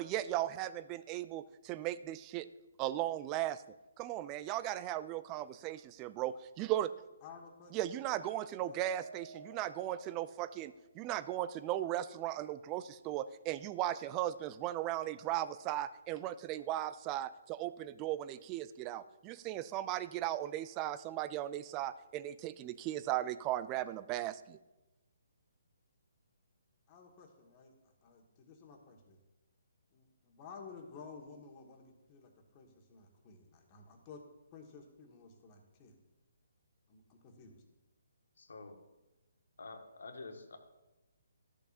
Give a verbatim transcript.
yet y'all haven't been able to make this shit a long lasting. Come on, man. Y'all got to have real conversations here, bro. You go to, yeah, you're not going to no gas station. You're not going to no fucking, you're not going to no restaurant or no grocery store, and you watching husbands run around their driver's side and run to their wife's side to open the door when their kids get out. You're seeing somebody get out on their side, somebody get on their side, and they taking the kids out of their car and grabbing a basket. I have a question, right? Uh, this is my question. Why would a grown woman want to be treated like a princess and not a queen? Like, I, I thought princess treatment was for like a kid. I'm, I'm confused. So, I, I just, I,